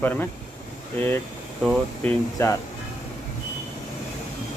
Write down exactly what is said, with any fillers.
पर में एक दो तीन चार